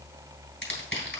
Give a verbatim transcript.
(no speech)